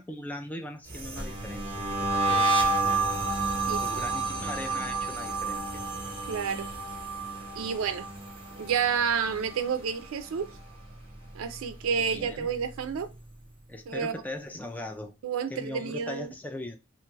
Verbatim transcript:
acumulando y van haciendo una diferencia. Un granito de arena ha hecho una diferencia. Claro. Y bueno, ya me tengo que ir, Jesús, así que Bien. ya te voy dejando. Espero Pero que te hayas desahogado, que mi hombro te haya servido.